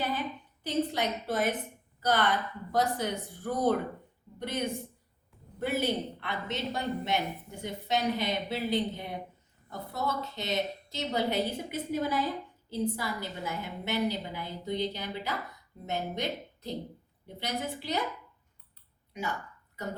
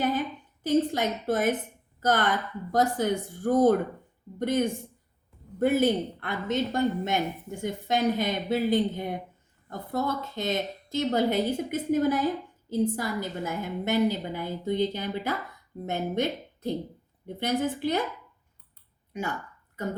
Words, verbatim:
क्या है? Things like toys, car, buses, road, bridge, building are made by man. जैसे fan है, building है, फ्रॉक है, टेबल है, ये सब किसने बनाए हैं? इंसान ने बनाए हैं, मैन ने बनाए. तो ये क्या है बेटा? Man made thing. Difference is clear? Now